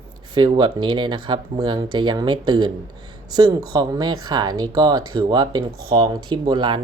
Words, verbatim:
ฟีลแบบนี้เลยนะครับเมืองจะยังไม่ตื่นซึ่งคลองแม่ข่านี่ก็ถือว่าเป็นคลองที่โบราณ